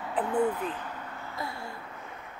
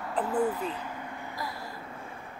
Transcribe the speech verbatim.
a movie.